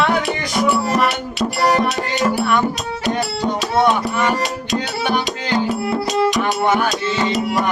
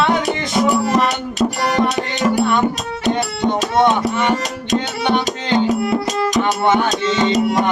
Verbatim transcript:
আরি সমান তোমারে নাম এত মহান যে নামে আমারে